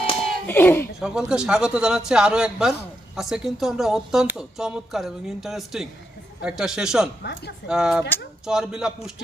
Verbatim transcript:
সকলকে স্বাগত জানাচ্ছি আরো একবার। আজকে কিন্তু আমরা অত্যন্ত চমৎকার এবং ইন্টারেস্টিং একটা সেশন চরবিলা পুষ্টি